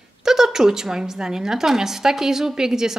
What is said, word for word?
to to czuć moim zdaniem. Natomiast w takiej zupie, gdzie są